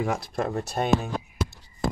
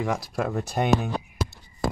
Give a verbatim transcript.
We've had to put a retaining